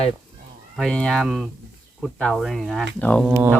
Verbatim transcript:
พยายามขุดเตาเลยนะเรา